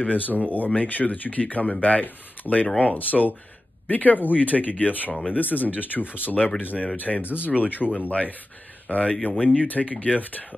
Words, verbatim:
or make sure that you keep coming back later on. So be careful who you take your gifts from. And this isn't just true for celebrities and entertainers. This is really true in life. Uh, you know, when you take a gift